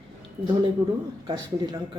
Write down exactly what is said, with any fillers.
ধনে গুঁড়ো, কাশ্মীরি লঙ্কা